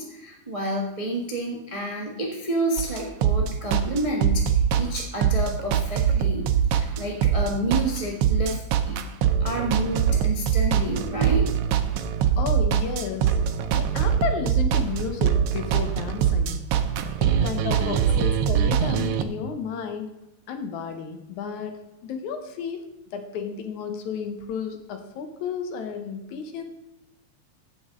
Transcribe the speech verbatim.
while painting, and it feels like both complement each other perfectly. Like uh, music lift our mood instantly, right? Oh, yes. I have to listen to music before dancing. Kind of sets the rhythm in your mind and body. But do you feel that painting also improves a focus and patience?